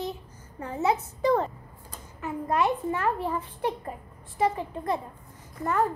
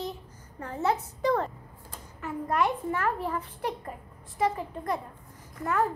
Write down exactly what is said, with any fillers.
Now let's do it. And guys, now we have stick it, stuck it together. Now